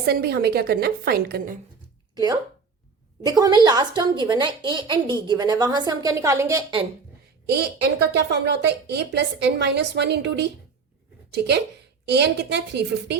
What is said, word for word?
N भी हमें क्या करना है, फाइंड करना है। क्लियर? देखो हमें लास्ट टर्म गिवन है, ए एंड डी गिवन है, वहां से हम क्या निकालेंगे, एन। ए एन का क्या फॉर्मूला होता है, ए plus N minus one into D. ठीक है, ए एन कितना है, थ्री फिफ्टी,